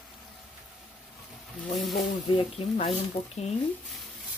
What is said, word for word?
Vou envolver aqui mais um pouquinho.